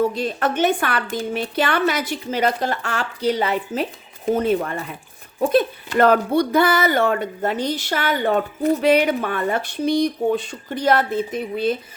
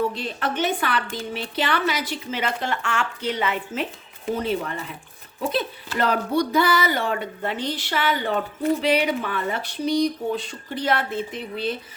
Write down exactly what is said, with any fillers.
होगे अगले सात दिन में, क्या मैजिक मिरेकल आपके लाइफ में होने वाला है। Okay, Lord Buddha, Lord Ganesha, Lord Kuber, माँ लक्ष्मी को शुक्रिया देते हुए